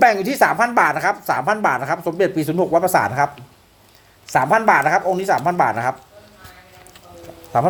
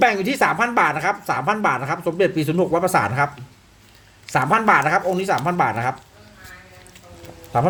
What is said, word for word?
แบ่งอยู่ที่ สามพัน บาทนะครับ สามพัน บาทนะครับสมเด็จปีศูนย์หกวัดประสาทนะครับ สามพัน บาทนะครับองค์นี้ สามพัน บาทนะครับสามพัน